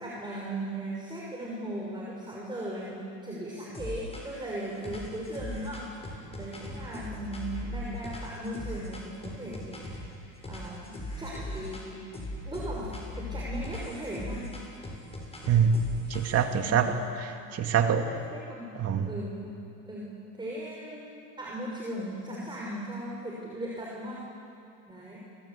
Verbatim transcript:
Bạn, à, xách cái đồng hồ vào lúc sáu giờ là chuẩn bị sẵn thế, bây giờ là cuối cuối tuần, đúng không? Đấy cũng là, ừm, đang đang tạo môi trường để mình có thể, ờ, chạy bước vào cuộc chạy nhanh nhất có thể thôi. Ừm, chính xác, chính xác, chính xác cậu. Thế còn Ừm, ừ, ừ, thế tạo môi trường sẵn sàng cho việc luyện tập, đúng không? Đấy.